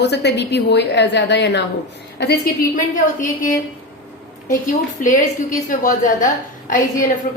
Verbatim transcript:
हो सकता है बीपी हो ज्यादा या ना हो। अच्छा, इसकी ट्रीटमेंट क्या होती है कि एक्यूट फ्लेयर्स, क्योंकि इसमें बहुत ज्यादा आईजी